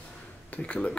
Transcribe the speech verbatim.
Take a look.